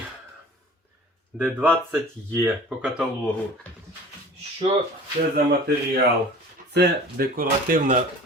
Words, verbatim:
ді двадцять є по каталогу. Що це за матеріал? Це декоративна